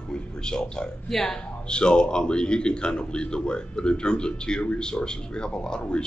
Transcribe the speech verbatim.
with your cell type. Yeah. So, I mean, he can kind of lead the way. But in terms of T I A resources, we have a lot of resources.